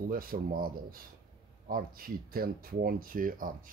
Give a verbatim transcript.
lesser models, R T ten twenty, R